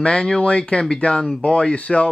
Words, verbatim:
Manually can be done by yourself.